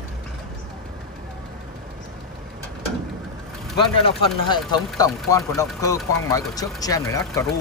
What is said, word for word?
Vâng, đây là phần hệ thống tổng quan của động cơ khoang máy của chiếc Chevrolet Cruze